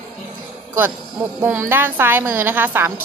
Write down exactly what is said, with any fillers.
กดมุมด้านซ้ายมือนะคะสาม